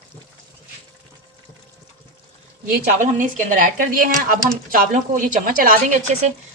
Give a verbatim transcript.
ये चावल हमने इसके अंदर ऐड कर दिए हैं। अब हम चावलों को ये चम्मच चला देंगे अच्छे से